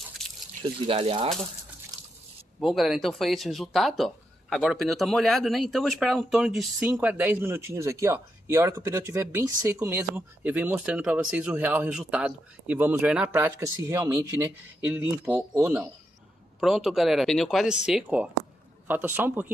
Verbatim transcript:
Deixa eu desligar ali a água. Bom, galera, então foi esse o resultado, ó. Agora o pneu tá molhado, né? Então eu vou esperar um torno de cinco a dez minutinhos aqui, ó. E a hora que o pneu estiver bem seco mesmo, eu venho mostrando pra vocês o real resultado. E vamos ver na prática se realmente, né, ele limpou ou não. Pronto, galera. Pneu quase seco, ó. Falta só um pouquinho